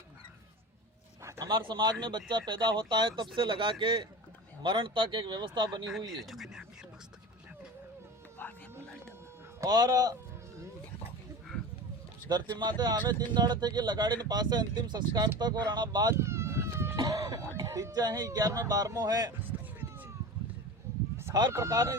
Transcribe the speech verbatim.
हमारे समाज में बच्चा पैदा होता है तब से लगा के मरण तक एक व्यवस्था बनी हुई है और धरती माते हमें तीन दाड़े थे कि लगाड़ी ने पास है अंतिम संस्कार तक और आना बाद तीजा है ग्यारहवें बारहवें है हर प्रकार